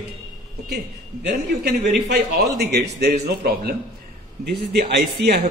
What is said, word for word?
Okay, then you can verify all the gates. There is no problem. This is the I C I have